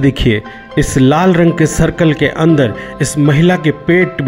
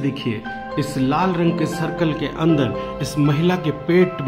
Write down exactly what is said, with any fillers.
देखिए इस लाल रंग के सर्कल के अंदर इस महिला के पेट